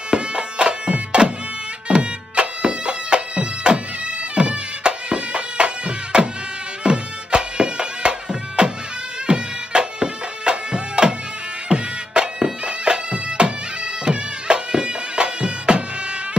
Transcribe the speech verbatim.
(no speech)